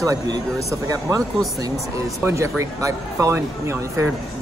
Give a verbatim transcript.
to like beauty gurus, stuff like that. One of the coolest things is following Jeffree, like following, you know, your favorite